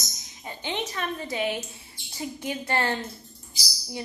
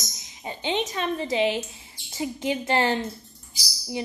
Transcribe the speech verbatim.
at any time of the day to give them, you know,